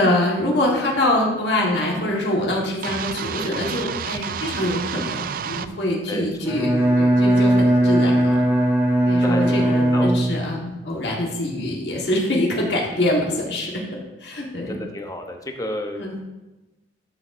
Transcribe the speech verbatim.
呃，如果他到国外来，或者说我到芝加哥去，我觉得就哎呀非常有可能会聚一聚，这个就很自然了。所以说这个认识啊，偶然的际遇也是一个改变吧，算是。对，真的挺好的。这个嗯。